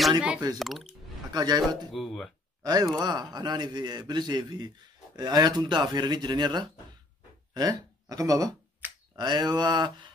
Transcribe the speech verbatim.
يعني كوفيسبو أكا جايبتي قوة أيوة أنا أنا في بلسي في آيات تنتا في رنيج رنيرة ها أكم بابا أيوة